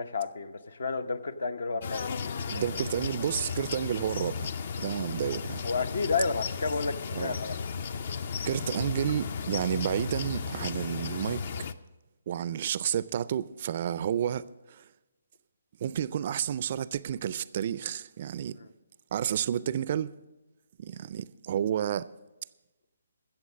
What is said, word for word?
مش عارفين بس اشمعنى قدام كرت انجل هو الرابع؟ قدام كرت انجل بص كرت انجل هو الرابع ده مبدئيا. هو اكيد ايوه عشان كده بقول لك كرت انجل يعني بعيدا عن المايك وعن الشخصيه بتاعته فهو ممكن يكون احسن مصارع تكنيكال في التاريخ. يعني عارف اسلوب التكنيكال؟ يعني هو